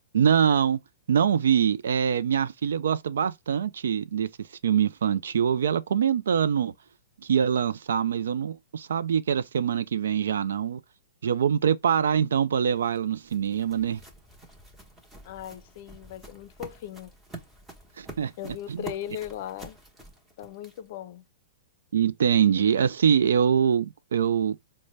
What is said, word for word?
Não, não vi. É, minha filha gosta bastante desses filmes infantil. Eu vi ela comentando que ia lançar, mas eu não, não sabia que era semana que vem já, não. Já vou me preparar então para levar ela no cinema, né? Ai, sim, vai ser muito fofinho. Eu vi o trailer lá, tá muito bom. Entendi. Assim, eu, eu